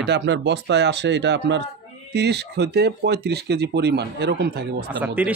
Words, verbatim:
এটা আপনার বস্তায় আসে, এটা আপনার তিরিশ হইতে পঁয়ত্রিশ কেজি পরিমাণ এরকম থাকে বস্তার মধ্যে।